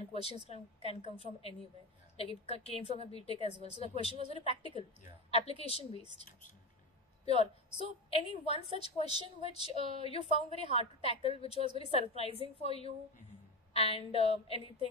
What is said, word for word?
Questions can, can come from anywhere. Yeah. Like it came from a B Tech as well. So the mm-hmm. question was very practical, yeah. application based. Absolutely. Pure. So any one such question which uh, you found very hard to tackle, which was very surprising for you, mm-hmm. and um, anything